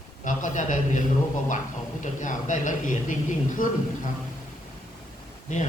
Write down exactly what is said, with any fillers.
เราก็จะได้เรียนรู้ประวัติของพระพุทธเจ้าได้ละเอียดยิ่งๆขึ้นครับเนี่ย